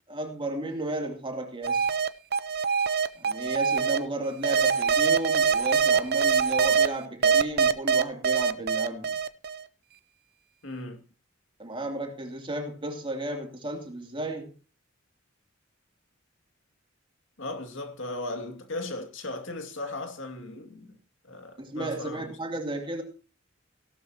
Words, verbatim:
اكبر منه هي اللي بتحرك ياسر. يعني ياسر ده مجرد لعبة في ايديهم، وياسر عمال هو بيلعب بكريم، كل واحد بيلعب باللي قبله. امم انت معايا مركز؟ شايف القصة جاية بالتسلسل ازاي؟ اه بالظبط. هو انت كده شوقتني الصراحة اصلا. آه، ان انا سمعت اتفرج على سمعت حاجة المسلسل. زي كده؟